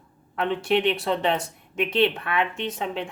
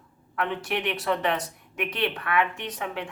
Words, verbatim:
अनुच्छेद एक सौ दस देखिए, भारतीय संविधान